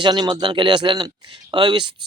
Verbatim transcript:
मतदान केले असल्याने अविस